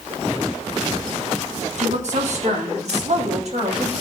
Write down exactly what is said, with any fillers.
You look so stern. Slowly, I turn.